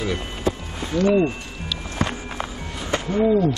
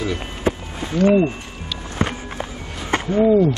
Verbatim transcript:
그래. 오. 오.